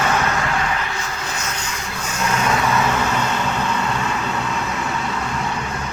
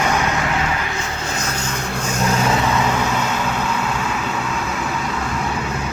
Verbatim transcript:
(no speech)